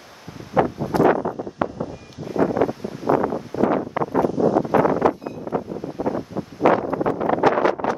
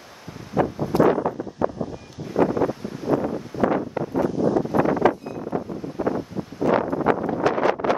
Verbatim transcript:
(no speech)